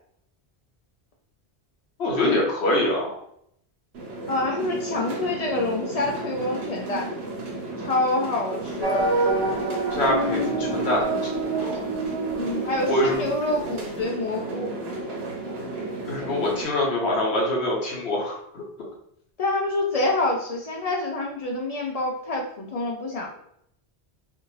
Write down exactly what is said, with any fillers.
我觉得也可以啊。啊，就是强推这个龙虾推光全蛋，超好吃。加配全蛋。还有生牛肉骨髓蘑菇。为什么我听上去好像完全没有听过？但他们说贼好吃，先开始他们觉得面包太普通了，不想